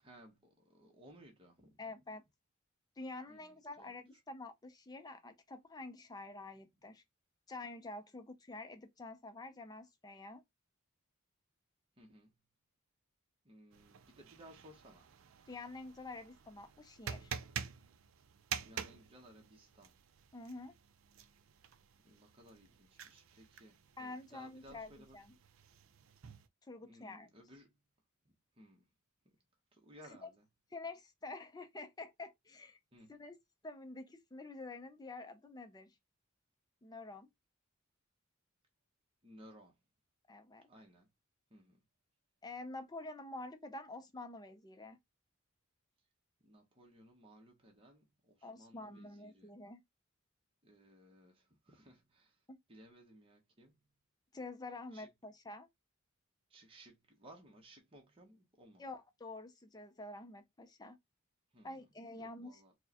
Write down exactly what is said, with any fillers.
Ha, o o muydu? Evet. Dünyanın en Hmm, Güzel Arak doğrudur. İstem adlı şiir a- kitabı hangi şaire aittir? Can Yücel, Turgut Uyar, Edip Cansever, Cemal Süreya. Hı hı. Hmm, bir de bir daha sorsana. Dünyanın en Güzel Arak İstem adlı şiir. Dünyanın en güzel Arabistan. Hı hı. Ne kadar ilginçmiş. Peki. E, Ben bir Can daha bir daha Yücel söyle bak. diyeceğim. Turgut Hmm, Uyar'mış. öbür hmm. Tu- Uyar Sinir, abi. sinir sistemi. Hmm. Sinir sistemindeki sinir hücrelerinin diğer adı nedir? Nöron. Nöron. Evet. Aynen. Hı hı. E, Napolyon'a muhalif eden Osmanlı veziri. Napolyon'u mağlup eden Osmanlı Osmanlı veziri. veziri. Ee, bilemedim ya, kim? Cezar Şık, Ahmet Paşa. şık, şık var mı? Şık mı okuyorum? O mu? Yok, doğrusu Cezar Ahmet Paşa. Hı Ay hı. e, Yok yanlış. valla.